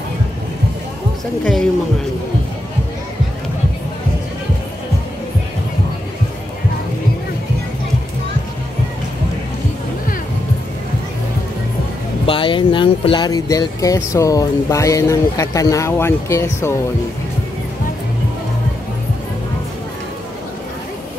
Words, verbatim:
Saan kaya yung mga ano? Bayan ng Plaridel, Quezon, bayan ng Katanawan, Quezon.